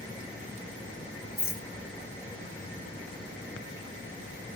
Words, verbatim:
(no speech)